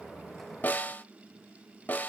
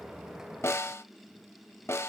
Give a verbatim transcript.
(no speech)